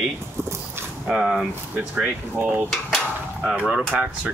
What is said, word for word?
Um, it's great. Can hold um, Rotopacks or